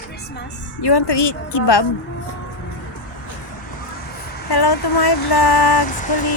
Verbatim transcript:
Christmas. You want to eat kebab? Hello to my vlog, Schoolly.